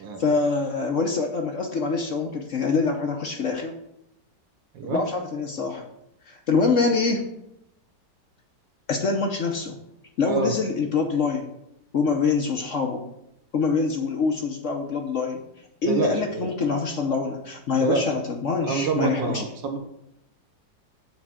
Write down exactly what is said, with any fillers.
ف اه هو لسه قصدي معلش، هو ممكن كان قايل لي على حاجه هنخش في الاخر. ما ايوه. اعرفش عارف ايه الصراحه. المهم يعني ايه، اثناء الماتش نفسه لو اه نزل البلاد لاين، رومان رينز واصحابه، رومان رينز والاوسوس بقى والبلاد لاين، ايه اللي قال طلع لك إنه ممكن ما يعرفوش يطلعونا؟ ما يا باشا ما طلع. انا تضمنش، ما مظبط يح- مش معاهم صب.